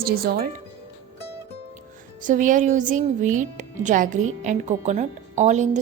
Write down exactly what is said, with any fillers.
dissolved. So we are using wheat, jaggery and coconut all in the